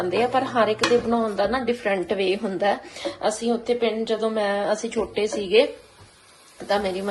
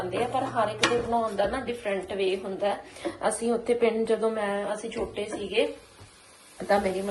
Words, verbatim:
ਆਉਂਦੇ ਆ, ਪਰ ਹਰ ਇੱਕ ਦੇ ਬਣਾਉਣ ਦਾ ਨਾ ਡਿਫਰੈਂਟ ਵੇ ਹੁੰਦਾ। ਅਸੀਂ ਉੱਥੇ ਪਿੰਡ ਜਦੋਂ ਮੈਂ ਅਸੀਂ ਛੋਟੇ ਸੀਗੇ ਤਾਂ ਮੇਰੀ